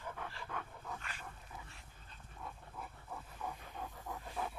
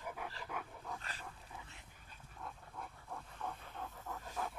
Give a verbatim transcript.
(no speech)